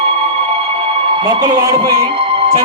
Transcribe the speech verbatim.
మొక్కలు వాడిపోయి